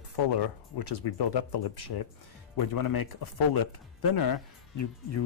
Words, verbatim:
fuller, which is we build up the lip shape. When you want to make a full lip thinner, you, you